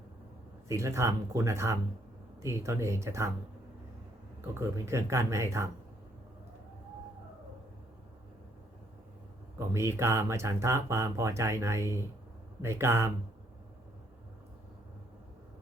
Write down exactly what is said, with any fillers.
ศีลธรรมคุณธรรมที่ตนเองจะทำก็เกิดเป็นเครื่องกั้นไม่ให้ทำก็มีกามฉันทะความพอใจในในกาม